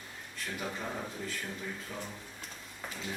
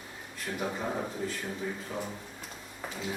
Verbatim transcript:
Święta Klara, której święto jutro